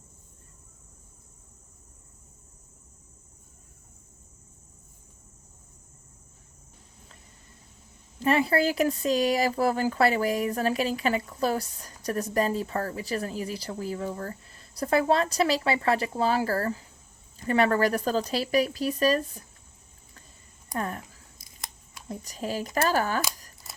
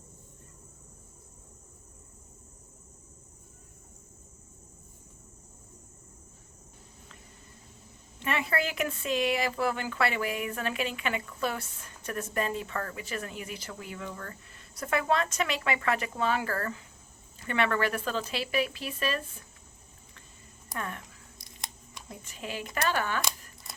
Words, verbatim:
Now here you can see I've woven quite a ways, and I'm getting kind of close to this bendy part, which isn't easy to weave over. So if I want to make my project longer, remember where this little tape piece is? Uh, I take that off.